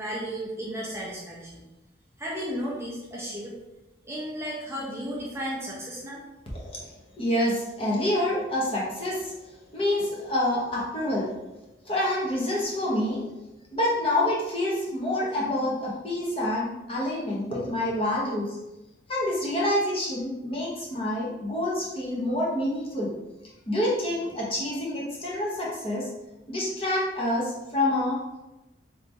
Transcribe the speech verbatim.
valuing inner satisfaction. Have you noticed a shift in like how you define success now? Yes, earlier a success means uh, approval for and results for me, but now it feels more about a peace and alignment with my values. And this realization makes my goals feel more meaningful. Do you think achieving external success distract us from our